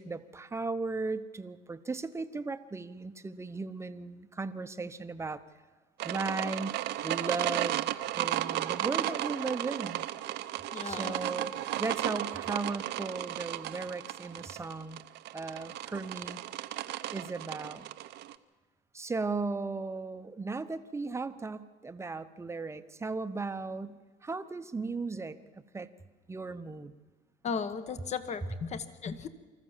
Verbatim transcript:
the power to participate directly into the human conversation about life, love, and the world that we live in. Yeah. So that's how powerful the lyrics in the song uh, for me is about. So now that we have talked about lyrics, how about how does music affect your mood? Oh, that's a perfect question.